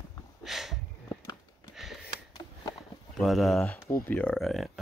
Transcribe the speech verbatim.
But uh, we'll be all right.